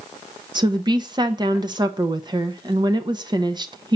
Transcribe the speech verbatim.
So the beast sat down to supper with her, and when it was finished, he